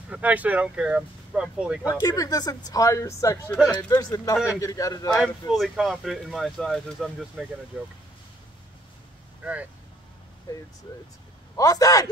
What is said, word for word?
Actually, I don't care. I'm, I'm fully confident. We're keeping this entire section in. There's nothing getting edited out. I'm fully this. confident in my sizes. I'm just making a joke. All right. Hey, it's it's Austin.